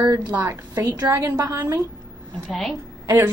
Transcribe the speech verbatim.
heard like feet dragging behind me. Okay. And it was